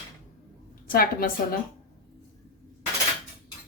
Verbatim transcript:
chaat masala,